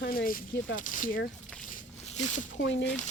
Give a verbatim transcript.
kind of give up here. Disappointed.